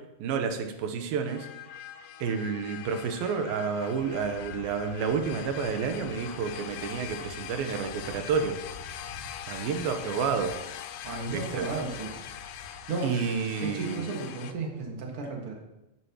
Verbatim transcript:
no las exposiciones, el profesor a, a la, la última etapa del año me dijo que me tenía que presentar en el recuperatorio, habiendo aprobado. Ah, y